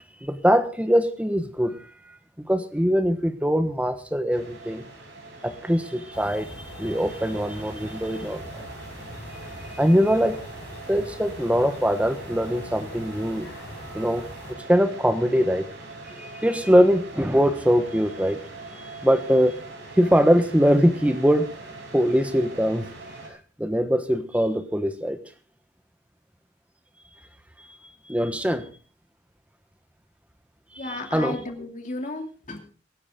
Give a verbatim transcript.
But that curiosity is good because even if we don't master everything, at least we tried, we opened one more window in our mind. And you know, like, there's like a lot of adults learning something new, you know, it's kind of comedy, right? Kids learning keyboard so cute, right? But uh, if adults learn keyboard, police will come. The neighbors will call the police, right? You understand? Yeah, I Hello. do. You know,